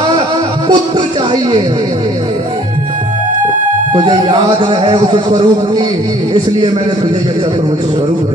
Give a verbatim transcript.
पुत्र चाहिए। तुझे याद रहे उस स्वरूप की, इसलिए मैंने तुझे ये चतुर्भुज स्वरूप